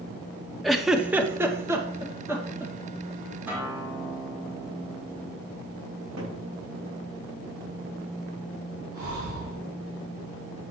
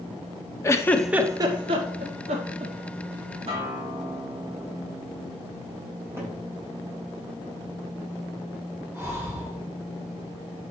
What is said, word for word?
(no speech)